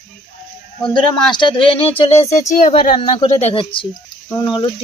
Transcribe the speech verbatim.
বন্ধুরা মাছটা ধুয়ে নিয়ে চলে এসেছি, এবার রান্না করে দেখাচ্ছি। নুন হলুদ